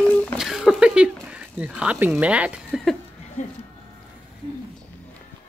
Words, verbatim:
You hopping mad?